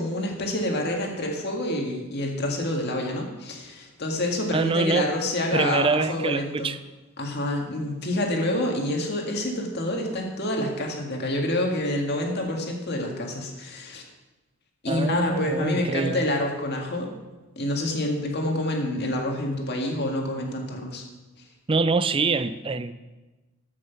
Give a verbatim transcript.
como una especie de barrera entre el fuego y, y el trasero de la olla, ¿no? Entonces eso permite ah, no, que no. el arroz se haga Primera vez que lo escucho. Ajá, fíjate luego, y eso, ese tostador está en todas las casas de acá, yo creo que el noventa por ciento de las casas. Y ah, nada, pues a mí me encanta el arroz con ajo, y no sé si en, cómo comen el arroz en tu país o no comen tanto arroz. No, no, sí, en, en